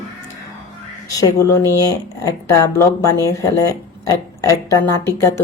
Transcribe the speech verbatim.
সেগুলো নিয়ে একটা ব্লগ বানিয়ে ফেলে, একটা নাটিকা